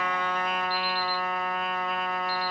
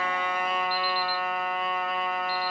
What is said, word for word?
(no speech)